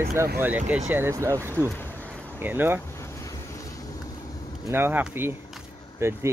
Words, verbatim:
This love all, you can share this love too, you know. Now happy the day.